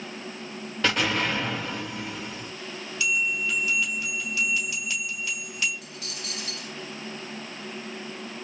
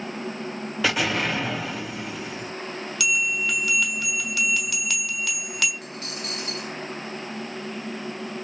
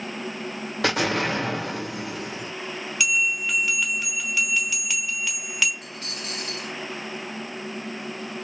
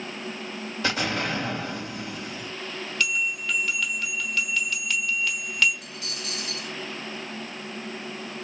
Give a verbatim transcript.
(no speech)